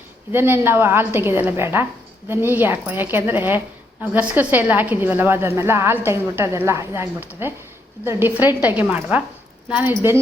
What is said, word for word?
ಇದನ್ನೇನು ನಾವು ಹಾಲು ತೆಗೆಯೋದೆಲ್ಲ ಬೇಡ, ಇದನ್ನು ಹೀಗೆ ಹಾಕೋ. ಯಾಕೆಂದರೆ ನಾವು ಗಸಗಸೆ ಎಲ್ಲ ಹಾಕಿದ್ದೀವಲ್ಲ, ಅದಾದಮೇಲೆ ಹಾಲು ತೆಗೆದುಬಿಟ್ಟು ಅದೆಲ್ಲ ಇದಾಗಿಬಿಡ್ತದೆ. ಇದು ಡಿಫ್ರೆಂಟಾಗಿ ಮಾಡುವ. ನಾನು ಇದು ಬೆಂದ